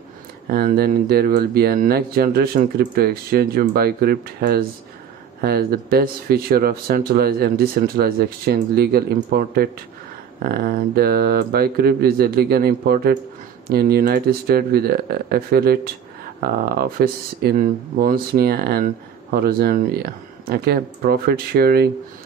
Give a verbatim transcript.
and then there will be a next generation crypto exchange. Bicrypt has has the best feature of centralized and decentralized exchange, legal imported, and uh, Bicrypt is a legal imported in United States with a affiliate uh, office in Bosnia and Herzegovina. Okay, profit sharing